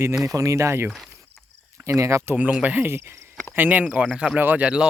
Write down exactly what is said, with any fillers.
ดินในพวกนี้ได้อยู่อันนี้ครับถมลงไปให้ให้แน่นก่อนนะครับแล้วก็จะล่อ